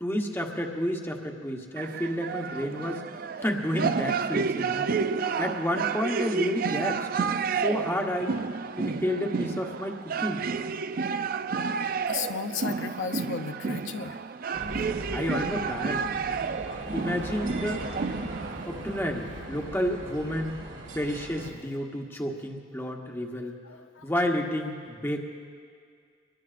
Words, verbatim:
twist after twist after twist. I feel like my brain was doing backflips. At one point, I really gasped so hard I inhaled a piece of my cookie. A small sacrifice for literature. I almost died. Imagine the octonary local woman perishes due to choking plot rival while eating baked